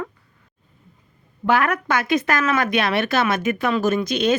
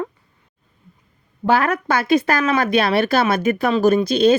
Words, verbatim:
భారత్ పాకిస్తాన్ల మధ్య అమెరికా మధ్యత్వం గురించి ఏ